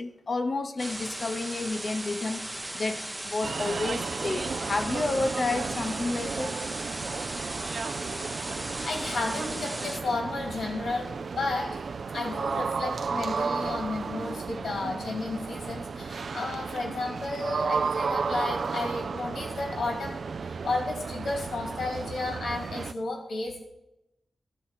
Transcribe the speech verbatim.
It almost like discovering a hidden rhythm that was always there. Have you ever tried something like that? I haven't kept a formal journal, but I do reflect mentally on my moods with uh, changing seasons. Uh, for example, I would say that like I notice that autumn always triggers nostalgia and a slower pace,